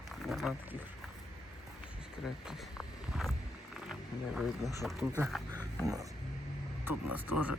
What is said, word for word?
Нема таких щось крепких. Не видно, що тут у нас. Тут у нас теж